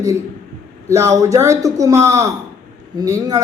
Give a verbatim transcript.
ലാ ഉജഅതുകുമാ നിങ്ങൾ